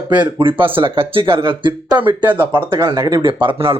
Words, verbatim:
பேர் குறிப்பாக சில கட்சிக்காரர்கள் திட்டமிட்டு அந்த படத்துக்கான நெகட்டிவிட்டியை பரப்பினால்